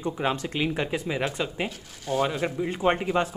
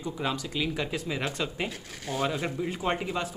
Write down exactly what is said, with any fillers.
को आराम से क्लीन करके इसमें रख सकते हैं। और अगर बिल्ड क्वालिटी की बात